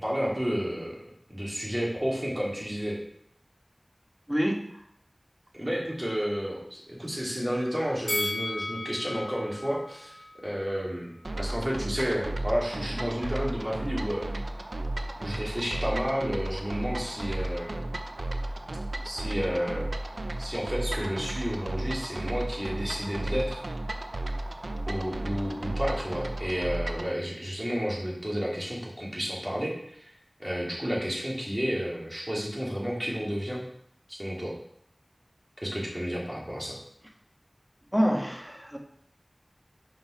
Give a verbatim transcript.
Parler un peu euh, de sujets profonds, comme tu disais. Oui, Ben écoute, euh, écoute ces, ces derniers temps, je, je me, je me questionne encore une fois. euh, parce qu'en fait, tu sais, voilà, je, suis je suis dans une période de ma vie où, euh, où je réfléchis pas mal. euh, Je me demande si, euh, si, euh, si en fait ce que je suis aujourd'hui, c'est moi qui ai décidé de l'être ou, ou, ou pas, tu vois. Et euh, bah, ju- justement, moi, je voulais te poser la question pour qu'on puisse en parler. Euh, du coup, la question qui est, euh, choisit-on vraiment qui l'on devient, selon toi? Qu'est-ce que tu peux nous dire par rapport à ça? bon,